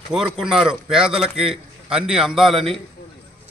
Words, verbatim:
కోరుకున్నారు. పేదలకి అన్ని అందాలని,